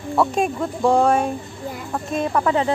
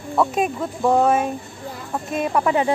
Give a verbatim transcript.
Oke, okay, good boy. Oke, okay, Papa dadah.